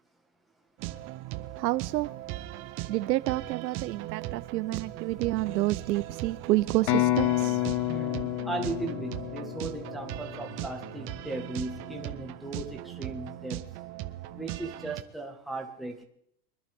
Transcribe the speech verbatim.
How so? Did they talk about the impact of human activity on those deep sea ecosystems? A little bit. They showed examples of plastic debris even at those extreme depths, which is just uh, heartbreaking.